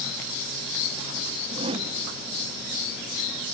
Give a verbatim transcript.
(no speech)